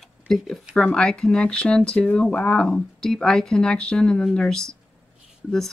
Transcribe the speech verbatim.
from eye connection too. Wow, deep eye connection, and then there's this